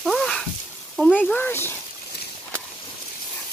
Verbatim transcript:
Oh, oh my gosh.